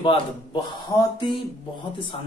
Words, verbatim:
बाद बहुत ही बहुत ही